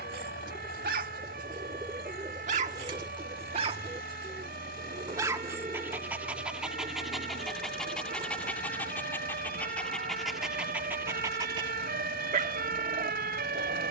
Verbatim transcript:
(no speech)